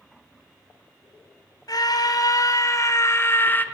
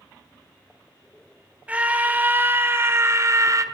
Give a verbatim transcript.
(no speech)